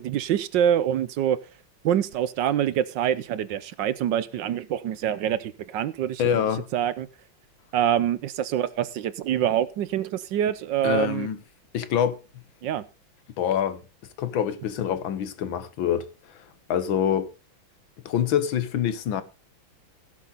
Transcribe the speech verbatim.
die Geschichte und so Kunst aus damaliger Zeit. Ich hatte Der Schrei zum Beispiel angesprochen, ist ja relativ bekannt, würde ich, würd ich Ja. jetzt sagen. Ähm, ist das sowas, was dich jetzt überhaupt nicht interessiert? Ähm, Ähm, ich glaube, ja, boah, es kommt, glaube ich, ein bisschen drauf an, wie es gemacht wird. Also grundsätzlich finde ich es